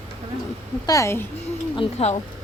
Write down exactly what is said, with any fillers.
তাই অন খাও।